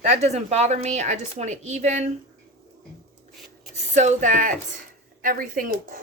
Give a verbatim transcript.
That doesn't bother me. I just want it even so that everything will